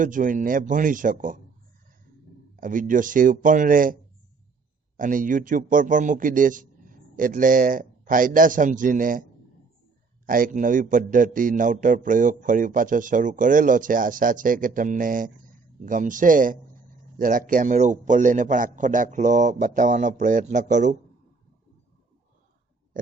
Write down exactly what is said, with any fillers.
જોઈને ભણી શકો। આ વિડીયો સેવ પણ રહે અને યુટ્યુબ પર પણ મૂકી દઈશ, એટલે ફાયદા સમજીને આ એક નવી પદ્ધતિ નવતર પ્રયોગ ફરી પાછો શરૂ કરેલો છે। આશા છે કે તમને ગમશે। જરા કેમેરો ઉપર લઈને પણ આખો દાખલો બતાવવાનો પ્રયત્ન કરું।